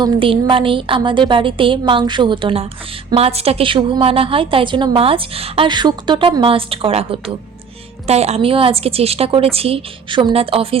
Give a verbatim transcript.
প্রথম দিন মানেই আমাদের বাড়িতে মাংস হতো না, মাছটাকে শুভ মানা হয়, তাই জন্য মাছ আর শুক্তোটা মাস্ট করা হতো। তাই আমিও আজকে চেষ্টা করেছি সোমনাথ অফিস